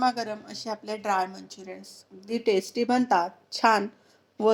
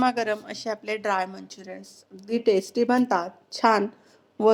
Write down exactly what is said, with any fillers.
गरम असे आपले ड्राय मंचुरियन्स अगदी टेस्टी बनतात, छान